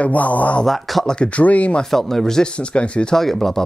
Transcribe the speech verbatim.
Wow, wow, that cut like a dream. I felt no resistance going through the target, blah, blah,